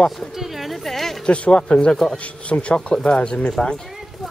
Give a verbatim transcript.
What? Dinner in a bit. Just so happens I've got some chocolate bars in my bag.